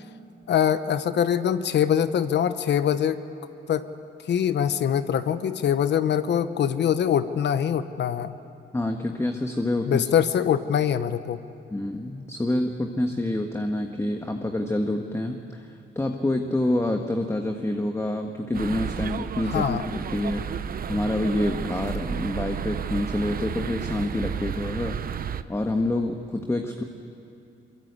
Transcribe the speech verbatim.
अ, ऐसा करिए एकदम छह बजे तक जाऊँ और छह बजे तक ही मैं सीमित रखूँ कि छह बजे मेरे को कुछ भी हो जाए उठना ही उठना है। हाँ, क्योंकि ऐसे सुबह उठने बिस्तर से। से उठना ही है मेरे को। हम्म, सुबह उठने से यही होता है ना कि आप अगर जल्द उठते हैं तो आपको एक तो अ, तरोताज़ा फील होगा, क्योंकि दिन में उस टाइम कितनी जल्दी हाँ। होती है। हमारा भी ये कार बाइक पे नहीं चले होते तो फिर शांति लगती है थोड़ा सा। और हम लोग खुद को एक